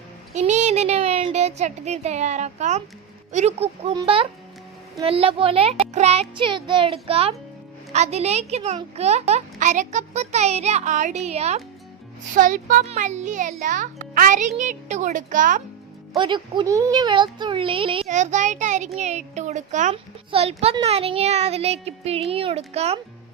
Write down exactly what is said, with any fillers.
ഇനി ഇതിനു വേണ്ടി ചട്നി തയ്യാറാക്കാം. ഒരു കുക്കുംബർ നല്ലപോലെ സ്ക്രാച്ച് ചെയ്തെടുക്കാം. അതിലേക്ക് നമുക്ക് അരക്കപ്പ് തൈര് ആഡ് ചെയ്യാം. സ്വല്പം മല്ലിയില അരിഞ്ഞിട്ട് കൊടുക്കാം. ഒരു കുഞ്ഞു വെളുത്തുള്ളി ചെറുതായിട്ട് അരിഞ്ഞിട്ട് കൊടുക്കാം. സ്വല്പം നാരങ്ങ അതിലേക്ക് പിഴിഞ്ഞു കൊടുക്കാം.